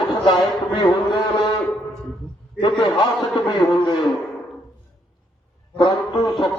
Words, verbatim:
ਲਾਇਕ ਵੀ ਹੁੰਦੇ ਨੇ, ਇਤਿਹਾਸਕ ਵੀ ਹੁੰਦੇ ਨੇ, ਪਰੰਤੂ